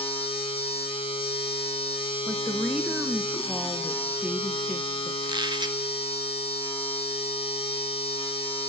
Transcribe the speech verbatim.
Let the reader recall this stated fifth book.